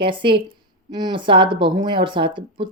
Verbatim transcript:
कैसे सात बहुएं और सात पुत्र